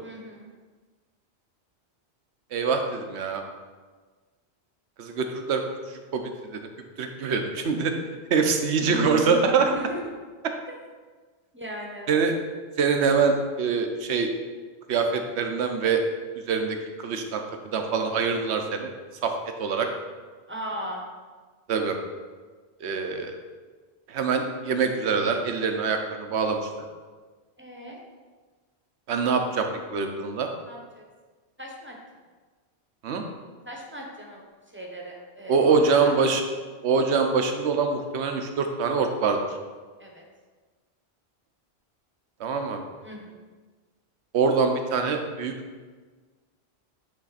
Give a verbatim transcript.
Hı hı. "Eyvah!" dedim ya. Kızı götürdüler küçücük Hobbit'i dedim. Hüptürük gibi dedim şimdi. Hepsi yiyecek orada. Yani. Seni senin hemen, eee, şey kıyafetlerinden ve üzerindeki kılıçtan, takıdan falan ayırdılar seni saf et olarak. A! Tabii. Eee, hemen yemek üzereler. Ellerini ayaklarını bağlamışlar. E? Ben ne yapacağım peki böyle bir durumda? Ne yapacaksın? Taş mı atacaksın? Hı? Taş mı atacaksın o şeylere, eee, O ocağın orklara? başı o ocağın başında olan muhtemelen üç dört tane ork vardır. Evet. Tamam mı? Hı hı. Oradan bir tane büyük